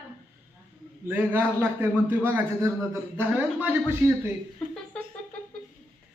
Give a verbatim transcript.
लय गार लागते म्हणतोय बघायच्या धरणं तर दहा वेळेस माझ्यापाशी येते.